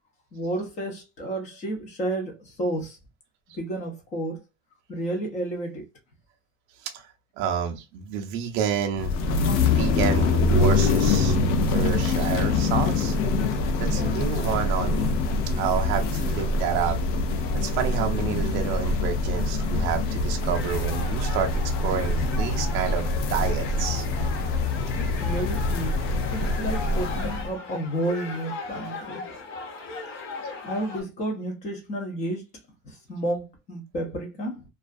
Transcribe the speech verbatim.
Worcestershire sauce, vegan of course, really elevate it. Um, the vegan, vegan Worcestershire sauce. That's a new one on me. I'll have to look that up. It's funny how many little ingredients you have to discover when you start exploring these kind of diets. Really is. It's like opening up a whole new pantry. I have discovered nutritional yeast, smoked paprika,